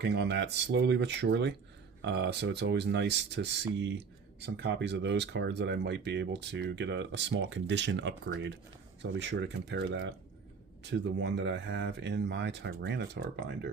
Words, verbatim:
working on that slowly but surely. Uh, so it's always nice to see some copies of those cards that I might be able to get a, a small condition upgrade. So I'll be sure to compare that to the one that I have in my Tyranitar binder.